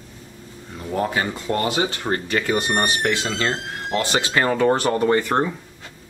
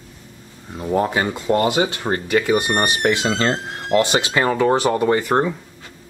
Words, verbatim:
And the walk-in closet, ridiculous amount of space in here. All six panel doors all the way through.